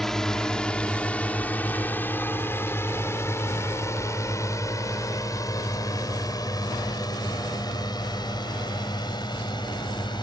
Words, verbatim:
(no speech)